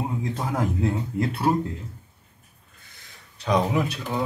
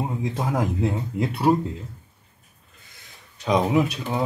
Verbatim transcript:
이게 또 하나 있네요. 이게 드롭이에요. 자, 오늘 제가